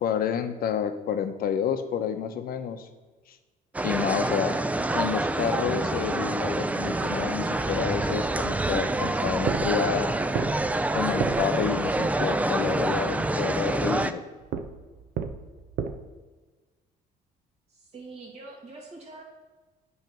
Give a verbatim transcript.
cuarenta, cuarenta y dos, por ahí más o menos. Y nada, o sea, en los carros, eh, yo a veces, o sea, no me gusta con el carro y pues no sé, la verdad, no sé qué piensas. Sí, yo, yo he escuchado